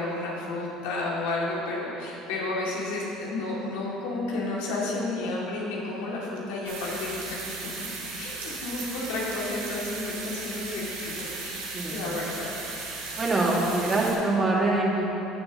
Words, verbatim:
una fruta o algo, pero pero a veces, este, no no como que no sacio mi hambre y me como la fruta y aparte busco otra cosa en todas esas ocasiones de que la verdad. Bueno, gracias por mostrarme